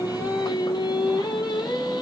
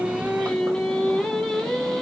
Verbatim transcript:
(no speech)